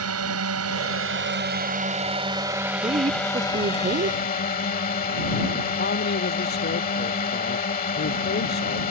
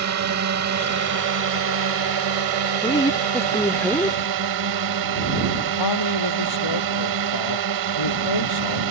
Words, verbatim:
Who used to who? Comedy was the slow pitch bop whose bass line